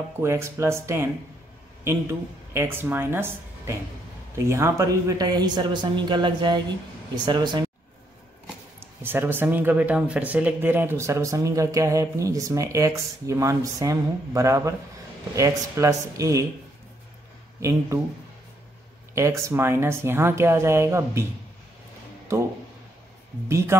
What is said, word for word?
आपको x plus ten into x minus ten. तो यहाँ पर भी बेटा यही सर्वसमीका लग जाएगी। ये सर्वसमी ये सर्वसमीका बेटा हम फिर से लिख दे रहे हैं। तो सर्वसमीका क्या है अपनी, जिसमें x ये मान सेम हो बराबर, तो x प्लस ए इंटू एक्स माइनस यहाँ क्या आ जाएगा b। तो b का